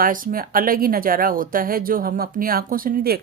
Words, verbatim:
आकाश में अलग ही नज़ारा होता है जो हम अपनी आंखों से नहीं देख